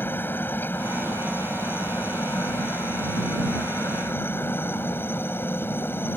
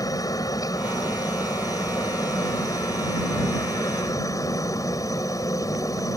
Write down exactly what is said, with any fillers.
(no speech)